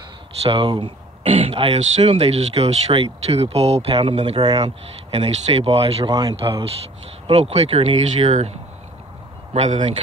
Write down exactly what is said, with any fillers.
So I assume they just go straight to the pole, pound them in the ground, and they stabilize your line posts. A little quicker and easier rather than